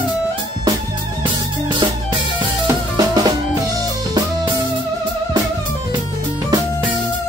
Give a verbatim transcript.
(no speech)